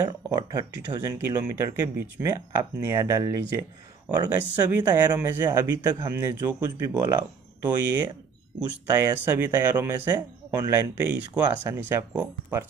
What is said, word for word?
और thirty thousand kilometre के बीच में आप नया डाल लीजिए। और गाइस सभी टायरों में से अभी तक हमने जो कुछ भी बोला तो ये उस टायर सभी टायरों में से ऑनलाइन पे इसको आसानी से आपको परचेज